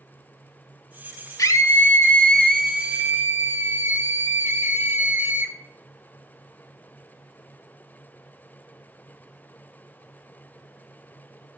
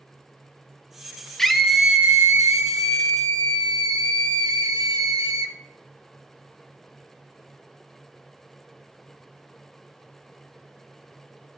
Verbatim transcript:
(no speech)